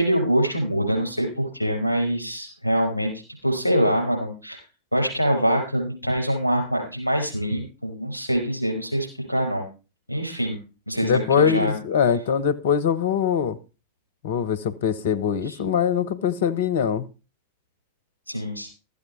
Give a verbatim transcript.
o gosto muda, não sei porquê, mas realmente, tipo, sei lá, mano. Eu acho que a vaca me traz um ar mais mais limpo, não sei dizer, não sei explicar não. Enfim, não sei se é porque eu Depois, já. é, então depois eu vou, vou ver se eu percebo isso, mas eu nunca percebi não. Sim,